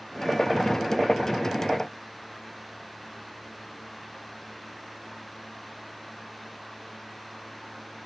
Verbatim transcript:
(no speech)